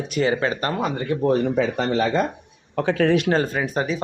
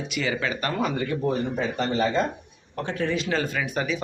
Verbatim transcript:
చీర పెడతాము, అందరికీ భోజనం పెడతాము. ఇలాగా ఒక ట్రెడిషనల్ ఫ్రెండ్స్ అది.